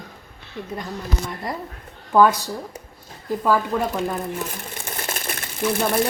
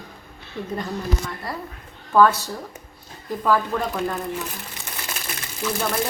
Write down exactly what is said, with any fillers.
విగ్రహం అన్నమాట. పాట్స్, ఈ పాట్ కూడా కొన్నాను అనమాట. దీంట్లో మళ్ళీ